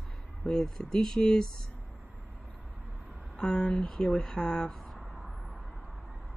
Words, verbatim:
with dishes, and here we have